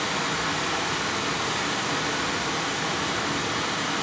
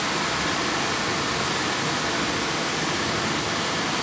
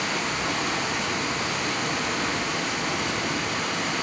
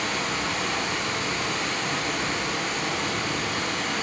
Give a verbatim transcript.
(no speech)